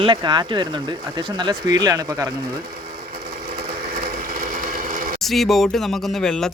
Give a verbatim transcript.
നല്ല കാറ്റ് വരുന്നുണ്ട്, അത്യാവശ്യം നല്ല സ്പീഡിലാണ് ഇപ്പോൾ കറങ്ങുന്നത്. ഈ ബോട്ട് നമുക്കൊന്ന് വെള്ള